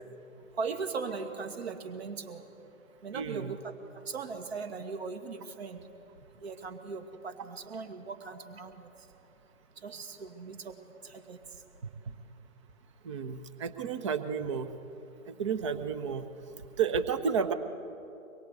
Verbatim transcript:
Or even someone that you can see like a mentor may not be your good partner. It can be someone that is higher than you, or even a friend. Yeah, can be your good partner. Someone you work hand to hand with, just to meet up with targets. I couldn't agree more. I couldn't agree more. T- uh, talking about